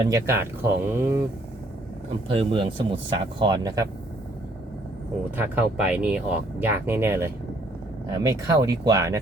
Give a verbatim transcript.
บรรยากาศของอำเภอเมืองสมุทรสาครนะครับโอ้ถ้าเข้าไปนี่ออกยากแน่ๆเลยไม่เข้าดีกว่านะ